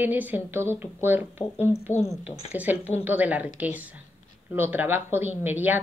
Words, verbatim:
Tienes en todo tu cuerpo un punto, que es el punto de la riqueza. Lo trabajo de inmediato.